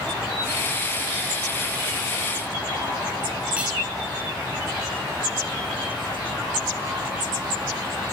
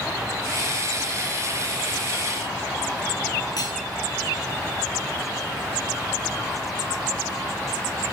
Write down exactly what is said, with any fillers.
(no speech)